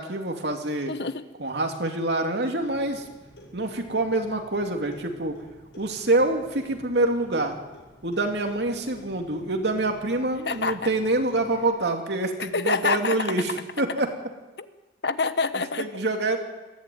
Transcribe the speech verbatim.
aqui, vou fazer com raspas de laranja, mas não ficou a mesma coisa, velho. Tipo, o seu fica em primeiro lugar, o da minha mãe em segundo, e o da minha prima não tem nem lugar pra botar, porque esse tem que botar no lixo. A gente tem que jogar